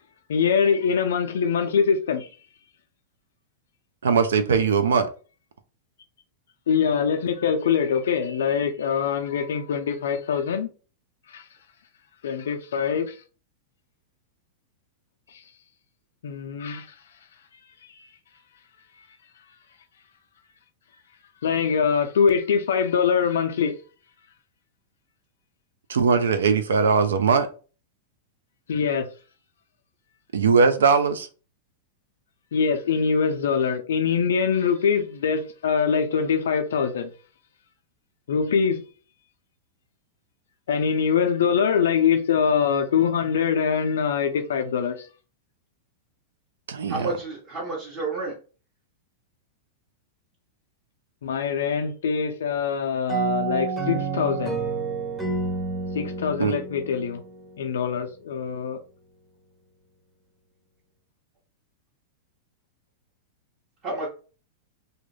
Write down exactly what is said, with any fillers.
Yeah, in a monthly monthly system. How much they pay you a month? Yeah, let me calculate. Okay, like uh, I'm getting twenty-five thousand. twenty-five. Hmm. Like uh, two eighty-five dollar monthly. Two hundred and eighty-five dollars a month. Yes. U S dollars. Yes, in U S dollar. In Indian rupees, that's uh, like twenty-five thousand rupees, and in U S dollar, like it's uh two hundred and eighty-five dollars. How much is how much is your rent? My rent is uh like six thousand. Six thousand. Mm. Let me tell you in dollars. Uh, how much?